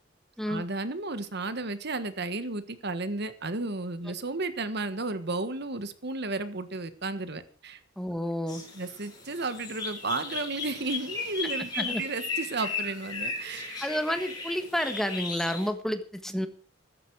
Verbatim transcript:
ம். சாதாரணமா ஒரு சாதம் வச்சு அதில தயிர் ஊத்தி கலந்து, அதுவும் ம். இந்த சோம்பேறித்தனமா இருந்தா ஒரு பவுலும், ஒரு ஸ்பூன்ல வேற போட்டு உட்காந்துருவேன். ஓ! ரசிச்சு சாப்பிட்டுட்டு இருப்பேன். பார்க்குறவங்களுக்கு என்ன இதில இருக்கு இப்படி ரசிச்சு சாப்பிடுறேன்னுவாங்க. அது ஒரு மாரி புளிப்பா இருக்காதுங்களா? ரொம்ப புளித்துச்சுன்னா?